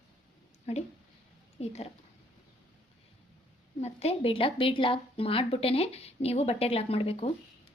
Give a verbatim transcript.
ನೋಡಿ ಈ ಥರ. ಮತ್ತು ಬೀಡ್ ಲಾಕ್ ಬೀಡ್ ಲಾಕ್ ಮಾಡಿಬಿಟ್ಟೇ ನೀವು ಬಟ್ಟೆಗೆ ಲಾಕ್ ಮಾಡಬೇಕು.